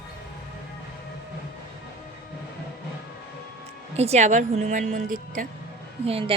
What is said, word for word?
এই যে আবার হনুমান মন্দিরটা এখানে